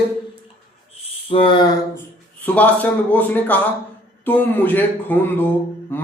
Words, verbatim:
सुभाष चंद्र बोस ने कहा, तुम मुझे खून दो